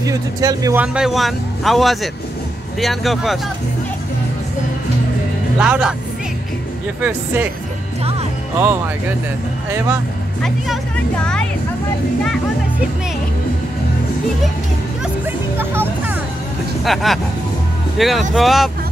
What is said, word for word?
You to tell me one by one, how was it? Diane, go first. Louder. Sick. You feel sick? Die. Oh my goodness. Ava? I think I was gonna die unless that almost hit me. He hit me. He was screaming the whole time. You're gonna throw up?